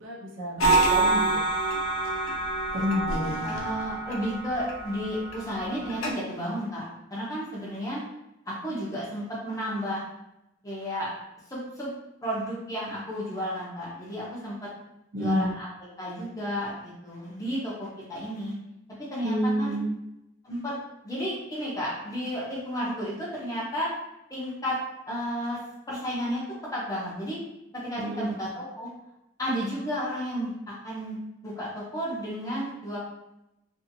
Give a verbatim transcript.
Bisa Eee, lebih ke di usaha ini ternyata gak kebangun, Kak. Karena kan sebenarnya aku juga sempet menambah kayak sup-sup produk yang aku jual kan, Kak. Jadi aku sempet jualan Mhm. APK juga gitu di toko kita ini. Tapi ternyata kan Mmm. sempet jadi gini, Kak, di lingkunganku itu ternyata tingkat, eee, persaingannya itu ketat banget. Jadi ketika kita Mhm. buka toko, ada juga orang yang akan buka toko dengan jual